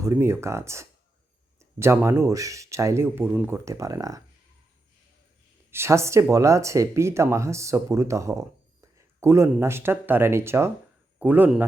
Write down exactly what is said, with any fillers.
ধর্মীয় কাজ, যা মানুষ চাইলেও পূরণ করতে পারে না। শাস্ত্রে বলা আছে, পিতা মাহাস্য পুরুতঃ কুলন্নষ্টাত্তরাণি চ কুলন্নষ্টাত্তরাণি